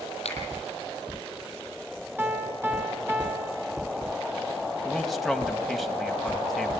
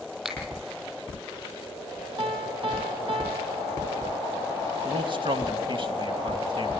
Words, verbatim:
He won't strum impatiently upon the table.